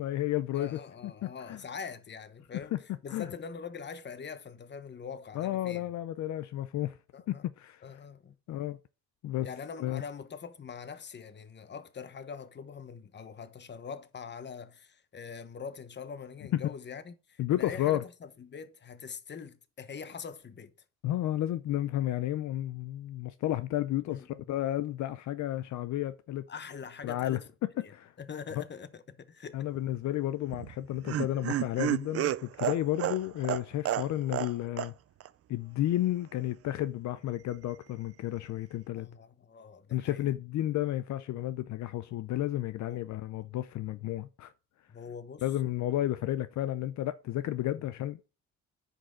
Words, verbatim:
فهي البرايفت. اه اه اه ساعات يعني فاهم، بالذات ان انا راجل عايش في ارياف، فانت فاهم الواقع ده انا اه لا فين. لا ما تقلقش، مفهوم. آه آه آه آه. اه يعني بس انا انا متفق مع نفسي، يعني ان اكتر حاجه هطلبها من او هتشرطها على آه، مراتي ان شاء الله لما نيجي نتجوز، يعني ان البيوت اي حاجه اسرار. تحصل في البيت هتستلت هي حصلت في البيت. اه آه، لازم نفهم يعني ايه م- المصطلح بتاع البيوت مم. اسرار ده. ده حاجه شعبيه اتقالت احلى في حاجه اتقالت العالم. في الدنيا. انا بالنسبه لي برضو مع الحته اللي انت قلتها دي، انا موافق عليها جدا. كنت باقي برضو آه، شايف حوار ان ال- الدين كان يتاخد بمحمل الجد اكتر من كده شويتين ثلاثه. اه اه دي انا شايف ان حقيقه. الدين ده ما ينفعش يبقى ماده نجاح وصول، ده لازم يا جدعان يبقى مضاف في المجموع. هو لازم بص، الموضوع يبقى فارق لك فعلا ان انت لا تذاكر بجد عشان